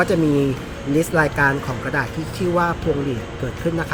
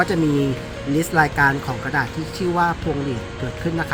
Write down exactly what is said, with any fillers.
ก็จะมีลิสต์รายการของกระดาษที่ชื่อว่าพวงหลีดเกิดขึ้นนะครับ